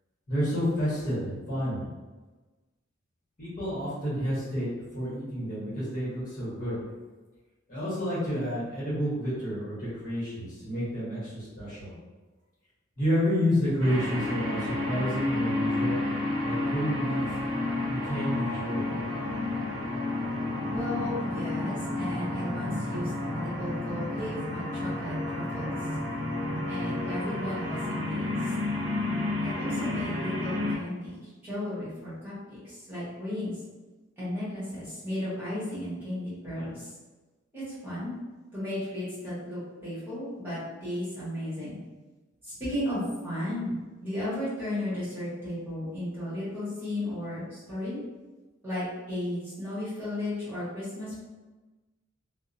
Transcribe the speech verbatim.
They're so festive and fun. People often hesitate before eating them because they look so good. I also like to add edible glitter or decorations to make them extra special. Do you ever use decorations that are surprisingly unusual? I couldn't believe you can enjoy. Well, yes, and I once used edible gold leaf on chocolate truffles, and everyone was amazed. I also made little candy jewelry for cupcakes, like rings and necklaces made of icing and candy pearls. It's fun to make treats that look playful but taste amazing. Speaking of fun, do you ever turn your dessert table into a little scene or story, like a snowy village or Christmas?